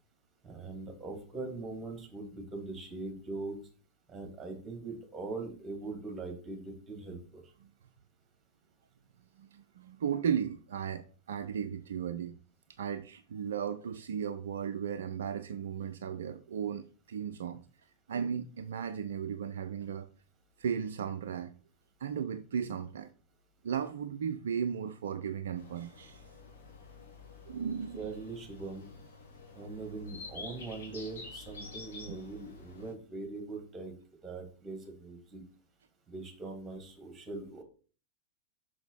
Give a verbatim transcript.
and off-guard moments would become the shared jokes, and I think we'd all able to lightly little helper. Totally, I agree with you, Ali. I'd love to see a world where embarrassing moments have their own theme songs. I mean, imagine everyone having a fail soundtrack and a victory soundtrack. Love would be way more forgiving and fun. Exactly, Shubham. Uh, maybe on one day something new will invent variable tech that plays a music based on my social